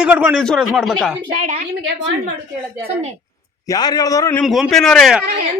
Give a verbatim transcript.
ಕಟ್ಕೊಂಡು ಇನ್ಶೂರೆನ್ಸ್ ಮಾಡ್ಬೇಕಾ? ಯಾರು ಹೇಳಿದ್ರು? ನಿಮ್ ಗುಂಪಿನವ್ರೆ